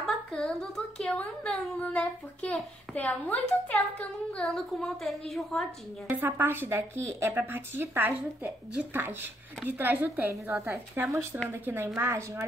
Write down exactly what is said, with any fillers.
bacana do que eu andando, né? Porque tem há muito tempo que eu não ando com meu tênis de rodinha. Essa parte daqui é pra parte de trás do, de trás, de trás do tênis. Ó, tá até mostrando aqui na imagem, olha